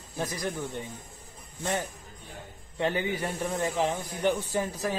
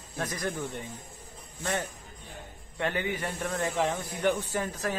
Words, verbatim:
नशे से दूर रहेंगे। मैं पहले भी सेंटर में रह के आया हूँ, सीधा उस सेंटर से